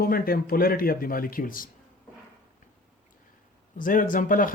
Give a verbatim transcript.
moment and polarity of the molecules. زي example